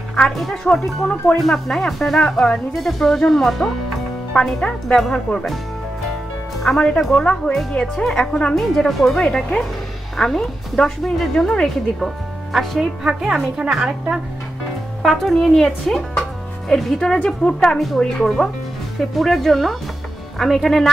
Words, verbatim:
আর এটা সঠিক কোনো পরিমাপ নাই, আপনারা নিজেদের প্রয়োজন মতো পানিটা ব্যবহার করবেন। আমার এটা গোলা হয়ে গিয়েছে, এখন আমি যেটা করব এটাকে আমি দশ মিনিটের জন্য রেখে দিব। আর সেই ফাঁকে আমি এখানে আরেকটা পাত্র নিয়ে নিয়েছি, এর ভিতরে যে পুরটা আমি তৈরি করব সেই পুরের জন্য আমি এখানে